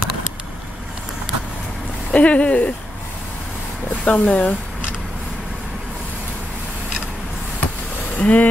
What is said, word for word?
That thumbnail.